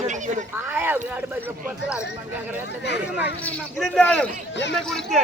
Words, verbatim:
ஆயா வீடு மாதிரி பத்தலா இருக்கு. என்ன குடித்து